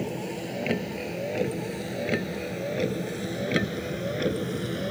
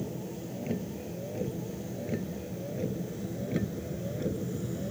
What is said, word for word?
(no speech)